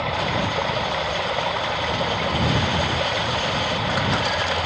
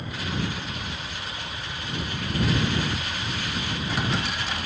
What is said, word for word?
(no speech)